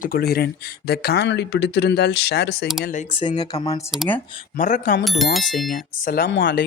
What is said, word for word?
கொள்கிறேன். இந்த காணொளி பிடித்திருந்தால் ஷேர் செய்யுங்க, லைக் செய்யுங்க, கமெண்ட் செய்யுங்க, மறக்காமல் துஆ செய்யுங்க. அஸ்ஸலாமு அலைக்கும்.